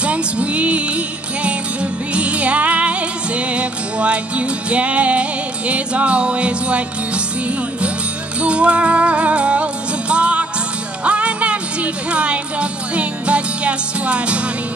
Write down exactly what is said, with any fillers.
Since we came to be, as if what you get is always what you see. The world is a box, an empty kind of thing, but guess what, honey?